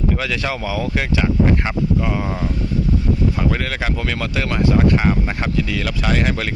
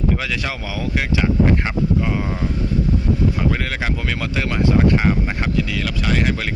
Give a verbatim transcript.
หรือว่าจะเช่าเหมาเครื่องจักรนะครับก็ฝากไว้ด้วยแล้วกันผมมีมอเตอร์มหาสารคามนะครับยินดีรับใช้ให้บริ